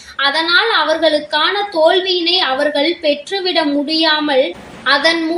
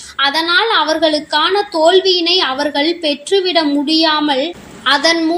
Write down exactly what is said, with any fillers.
அதனால் அவர்களுக்கான தோல்வியினை அவர்கள் பெற்றுவிட முடியாமல் அதன்